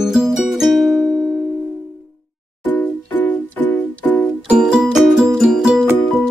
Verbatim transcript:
(no speech)